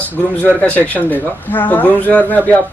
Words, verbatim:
Grooms where का section देगा। हाँ, तो ग्रूम्स वेयर में अभी आप